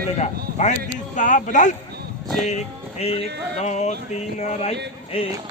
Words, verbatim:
पैंतीस सा बदल एक एक दो तीन राइट एक